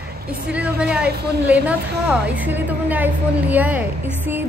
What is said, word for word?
इसीलिए तो मैंने आईफोन लेना था, इसीलिए तो मैंने आईफोन लिया है। इसी